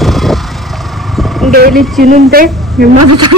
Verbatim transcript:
गेली चिनून ते माझं